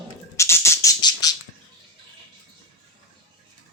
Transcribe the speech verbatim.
(no speech)